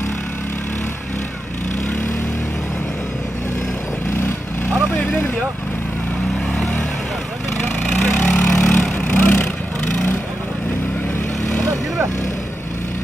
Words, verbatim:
Arabaya binelim ya. Sen bin ya. Hadi yürü be.